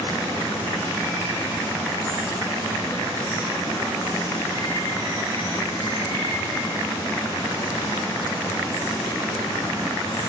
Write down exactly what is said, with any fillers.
(no speech)